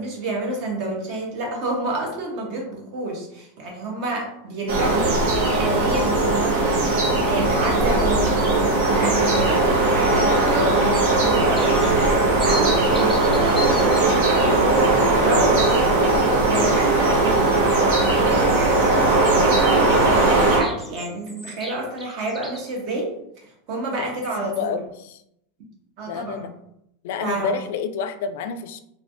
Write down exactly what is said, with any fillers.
مش بيعملوا ساندوتشات، لأ هم أصلًا ما بيطبخوش، يعني هم بيرجعوا حاليًا يعني عدّى عليهم آه، يعني عارفة الأكل يعني أنتِ متخيلة أصلًا الحياة بقى ماشية إزاي؟ هم بقى كده على صعب طول. أوي. آه لا، لا، طبعًا. لأ، ف لأ أنا امبارح لقيت واحدة معانا في الش